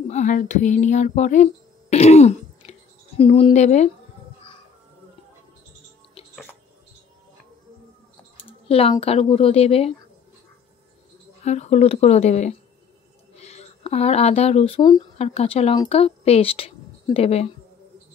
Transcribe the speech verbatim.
আর ধুয়ে নেওয়ার পরে নুন দেবে, লঙ্কার গুঁড়ো দেবে আর হলুদ গুঁড়ো দেবে, আর আদা রসুন আর কাঁচা লঙ্কা পেস্ট দেবে।